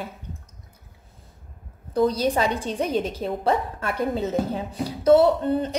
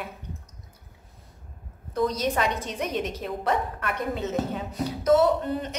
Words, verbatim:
तो ये सारी चीज़ें ये देखिए ऊपर आके मिल गई हैं। तो